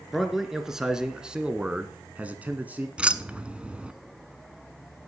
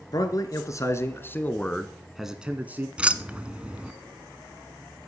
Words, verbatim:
Strongly emphasizing a single word has a tendency